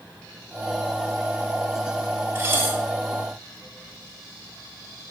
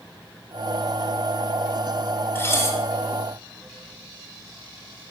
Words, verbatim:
(no speech)